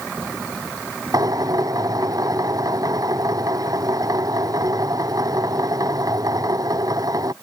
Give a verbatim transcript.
(no speech)